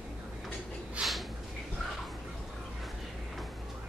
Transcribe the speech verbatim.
(no speech)